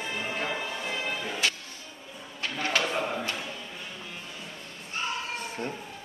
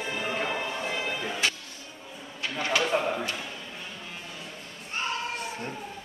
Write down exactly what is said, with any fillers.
Una cabeza también. ¿Sí?